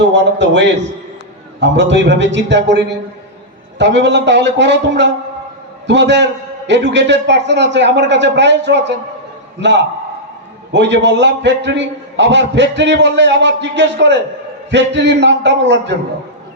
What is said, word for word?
One of the ways, আমরা তো এইভাবে চিন্তা করিনি। তা আমি বললাম তাহলে করো তোমরা, তোমাদের এডুকেটেড পার্সন আছে, আমার কাছে প্রায়শ আছেন। না, ওই যে বললাম ফ্যাক্টরি, আবার ফ্যাক্টরি বললে আবার জিজ্ঞেস করে ফ্যাক্টরির নামটা বলার জন্য।